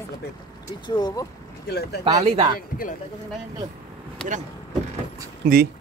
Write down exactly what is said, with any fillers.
Lepit. Ijo apa? Iki lho tak. Tali ta? Iki lho tak sing nang iki lho. Pirang? Ndi?